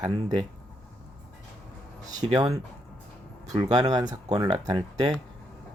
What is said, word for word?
안 돼. 실현 불가능한 사건을 나타낼 때